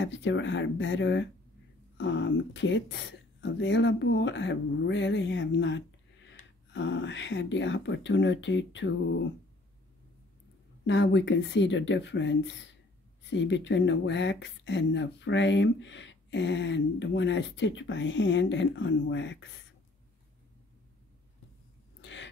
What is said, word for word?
If there are better um, kits available, I really have not uh, had the opportunity to. Now we can see the difference, see, between the wax and the frame and the one I stitched by hand and on wax.